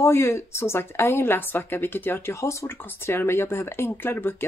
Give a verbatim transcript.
Jag har ju som sagt en läsvacka, vilket gör att jag har svårt att koncentrera mig. Jag behöver enklare böcker.